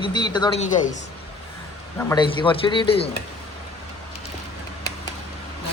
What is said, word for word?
തീറ്റ തുടങ്ങി ഗൈസ്. നമ്മുടെ എനിക്ക് കുറച്ചുകൂടി ഇട്.